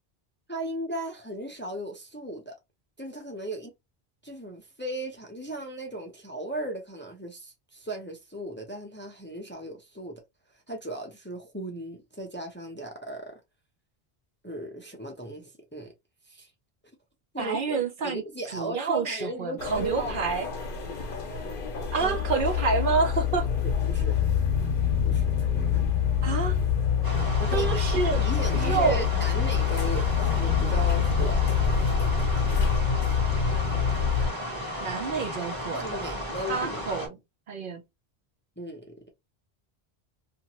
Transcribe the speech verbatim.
它应该很少有素的，就是它可能有一，就是非常，就像那种调味儿的，可能是素算是素的，但是它很少有素的，它主要就是荤，再加上点儿，呃，什么东西，嗯，不能白人饭给简，主要我让我感是荤，觉你都烤牛排啊，烤牛排吗？不是不是不是，啊，我可以给都是你提醒，它肉是南美洲就是比较火南美洲火的 t 的 a 口，哎呀，嗯，